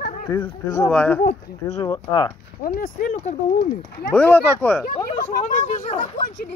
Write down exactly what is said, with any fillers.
Ты, ты живая. Ты жива. А. Он меня стрельнул, когда умер. Было я, такое? Я, он, он убежал.